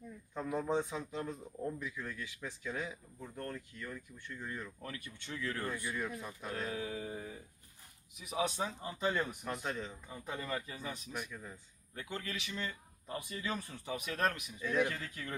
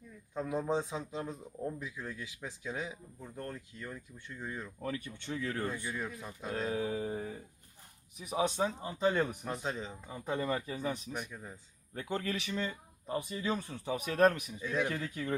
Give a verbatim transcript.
Evet. Tam normalde santralarımız on bir kilo geçmezken burada on ikiyi, on iki buçuğu görüyorum. on iki buçuğu görüyoruz. Evet, görüyorum evet. Santraları. Ee, siz aslen Antalyalısınız. Antalya. Antalya merkezdensiniz. Merkezdeniz. Rekor gelişimi tavsiye ediyor musunuz? Tavsiye eder misiniz? Ederim. Türkiye'deki